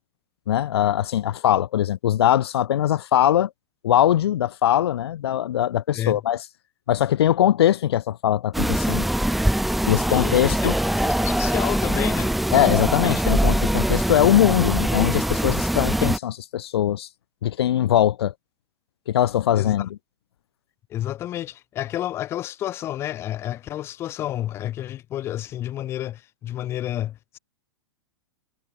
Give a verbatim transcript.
né? A- Assim, a fala, por exemplo. Os dados são apenas a fala, o áudio da fala, né, da, da, da É, pessoa, mas, mas só que tem o contexto em que essa fala está acontecendo. Esse contexto, tem um ponto social também, né? é, exatamente, tem um ponto de contexto é o mundo, onde as pessoas estão, quem são essas pessoas, o que que tem em volta, o que que elas estão Exa- fazendo. Exatamente. É aquela, aquela situação, né? É, é aquela situação é que a gente pode, assim, de maneira, de maneira